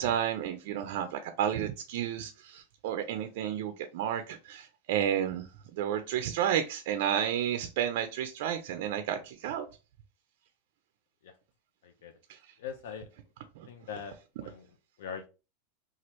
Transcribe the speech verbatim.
time. If you don't have like a valid excuse or anything, you will get marked. And there were three strikes, and I spent my three strikes, and then I got kicked out. Yeah, I get it. Yes, I think that when we are